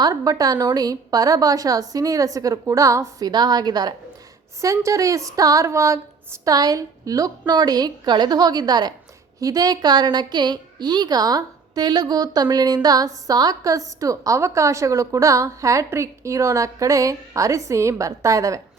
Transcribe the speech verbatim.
ಆರ್ಭಟ ನೋಡಿ ಪರಭಾಷಾ ಸಿನಿ ರಸಿಕರು ಕೂಡ ಫಿದಾ ಆಗಿದ್ದಾರೆ. Century star walk style look ನೋಡಿ ಕಳೆದು ಹೋಗಿದ್ದಾರೆ. ಇದೇ ಕಾರಣಕ್ಕೆ ಈಗ ತೆಲುಗು ತಮಿಳಿನಿಂದ ಸಾಕಷ್ಟು ಅವಕಾಶಗಳು ಕೂಡ ಹ್ಯಾಟ್ರಿಕ್ ಹೀರೋನ ಕಡೆ ಹರಿಸಿ ಬರ್ತಾ ಇದ್ದಾವೆ.